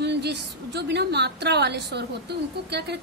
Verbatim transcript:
जिस जो बिना मात्रा वाले स्वर होते हैं उनको क्या कहते हैं?